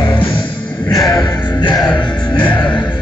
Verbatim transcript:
Never, never, never.